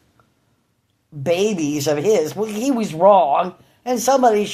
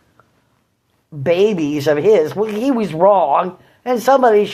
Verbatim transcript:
babies of his. Well, he was wrong, and somebody